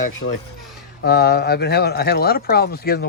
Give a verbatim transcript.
actually. Uh, I've been having, I had a lot of problems getting the